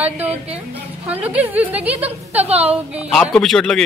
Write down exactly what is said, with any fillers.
दो के हम लोग की जिंदगी एकदम तबाह हो गई। आपको भी चोट लगी?